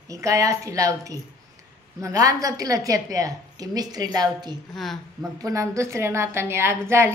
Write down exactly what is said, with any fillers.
ही काय अशी लावती, मग आणजा तिला चेप्या, ती मिस्त्री लावती. मग पुन्हा दुसऱ्या नाताने आग झाली